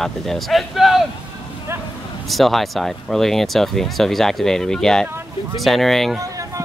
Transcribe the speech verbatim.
at the disc. Still high side. We're looking at Sophie. Sophie's activated. We get centering.